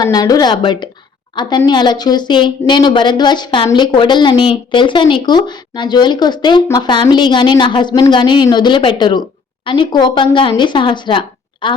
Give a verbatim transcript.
అన్నాడు రాబర్ట్ అతన్ని అలా చూసి. నేను భరద్వాజ్ ఫ్యామిలీ కోడల్నని తెలుసా నీకు? నా జోలికి వస్తే మా ఫ్యామిలీ కానీ నా హస్బెండ్ కానీ నేను వదిలిపెట్టరు అని కోపంగా అంది సహస్ర. ఆ